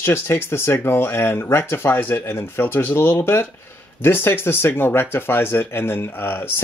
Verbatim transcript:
just takes the signal and rectifies it and then filters it a little bit. This takes the signal, rectifies it, and then uh,